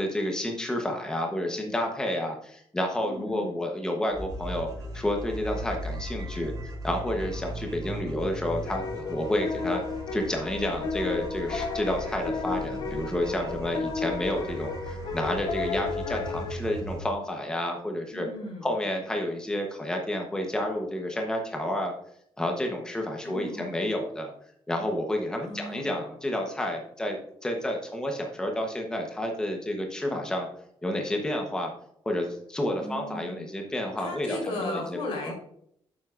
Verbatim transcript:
这个新吃法呀，或者新搭配呀。然后，如果我有外国朋友说对这道菜感兴趣，然后或者想去北京旅游的时候，他我会给他就讲一讲这个这个这道菜的发展，比如说像什么以前没有这种拿着这个鸭皮蘸糖吃的这种方法呀，或者是后面它有一些烤鸭店会加入这个山楂条啊，然后这种吃法是我以前没有的。然后我会给他们讲一讲这道菜在在在从我小时候到现在，它的这个吃法上有哪些变化，或者做的方法有哪些变化，味道上有哪些变化。